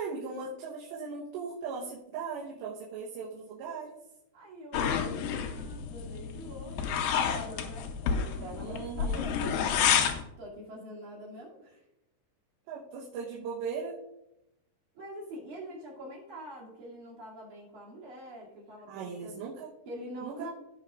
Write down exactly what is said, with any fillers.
Ai, amiga, uma talvez fazendo um tour pela cidade pra você conhecer outros lugares. Ai, eu... Tô aqui fazendo nada mesmo. Ah, você tá de bobeira? Mas assim, e ele tinha comentado que ele não tava bem com a mulher, que ele tava... Ah, eles nunca... Que ele nunca... nunca...